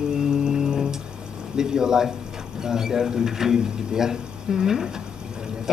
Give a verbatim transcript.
Hmm, live your life uh, dare to dream gitu ya. Hmm.